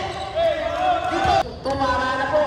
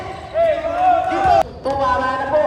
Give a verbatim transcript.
Tumara na po.